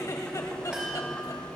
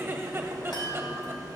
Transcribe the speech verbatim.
(no speech)